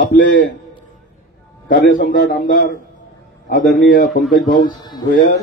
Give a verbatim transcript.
आपले कार्यसम्राट आमदार आदरणीय पंकज भाऊ भोयर